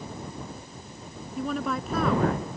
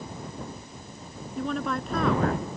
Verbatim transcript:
You want to buy power?